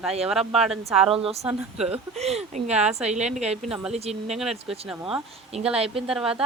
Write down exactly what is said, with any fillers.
ఎవరబ్బాడని సారోలు చూస్తున్నారు. ఇంకా సైలెంట్గా అయిపోయినాం. మళ్ళీ చిన్నగా నడుచుకొచ్చినాము. ఇంకా అయిపోయిన తర్వాత